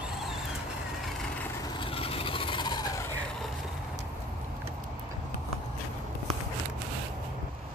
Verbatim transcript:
(no speech)